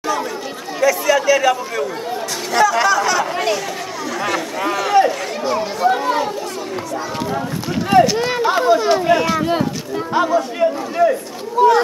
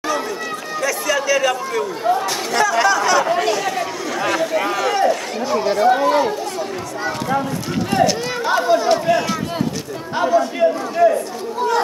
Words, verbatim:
Bestialité à mon pays.